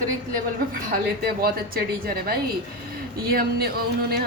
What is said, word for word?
अंतरिक्ष लेवल पे पढ़ा लेते हैं, बहुत अच्छे टीचर है भाई। ये हमने उन्होंने